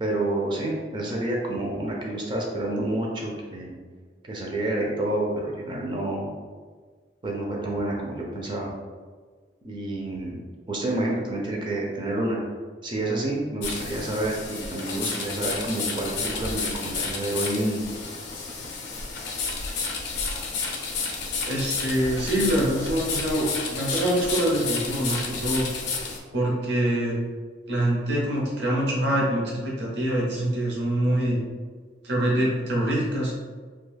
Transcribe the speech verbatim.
Pero sí, ese sería como una que yo estaba esperando mucho que, que saliera y todo, pero al final no, pues no fue tan buena como yo pensaba. Y usted imagino que también tiene que tener una. Si es así, me gustaría saber, y también me gustaría saber como cuál película me recomendaría de hoy. Este, sí, la verdad se me ha pasado, me han pasado muchas cosas de películas más que todo, porque la gente como que crea mucho hype, mucha expectativa y dicen que son muy terrori- terroríficas,